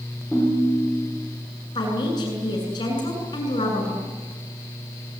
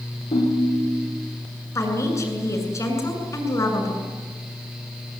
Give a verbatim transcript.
By nature he is gentle and lovable.